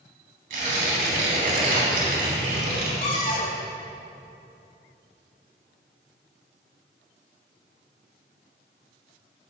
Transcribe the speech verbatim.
(no speech)